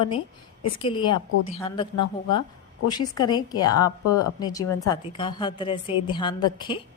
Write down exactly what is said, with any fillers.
बने, इसके लिए आपको ध्यान रखना होगा। कोशिश करें कि आप अपने जीवन साथी का हर तरह से ध्यान रखें।